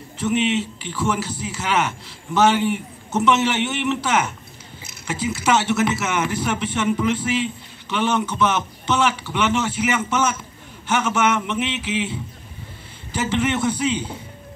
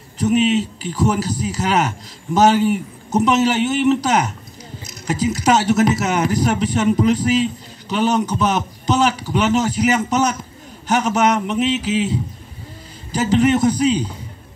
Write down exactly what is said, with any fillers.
Cungi kikuan kasih kara, bang kumpang ila yui mentah. Kacing ketak juga dika distribution polisi kelong keba pelat kebelano siliang pelat ha keba mengi ki jad beri kasih.